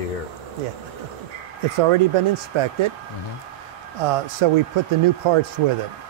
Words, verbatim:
here. Yeah. It's already been inspected, mm-hmm. uh, so we put the new parts with it.